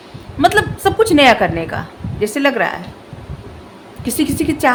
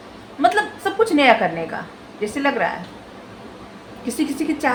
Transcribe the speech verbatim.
मतलब सब कुछ नया करने का जैसे लग रहा है। किसी किसी की चाह